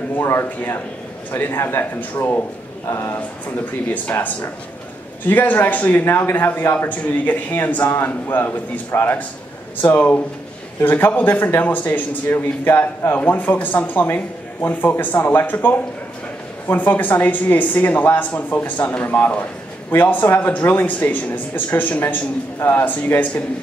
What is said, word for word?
more R P M. So I didn't have that control uh, from the previous fastener. So you guys are actually now going to have the opportunity to get hands-on uh, with these products. So there's a couple different demo stations here. We've got uh, one focused on plumbing, one focused on electrical, one focused on H V A C, and the last one focused on the remodeler. We also have a drilling station, as, as Christian mentioned, uh, so you guys can